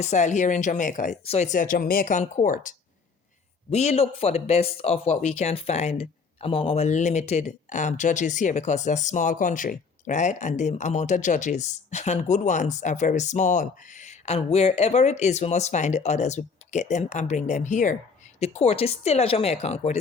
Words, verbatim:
here in Jamaica. So it's a Jamaican court. We look for the best of what we can find among our limited um, judges here, because it's a small country, right? And the amount of judges and good ones are very small. And wherever it is, we must find the others. We get them and bring them here. The court is still a Jamaican court.